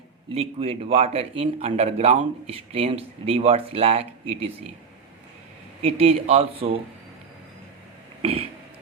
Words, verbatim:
liquid water in underground streams, rivers, lakes, et cetera. It is also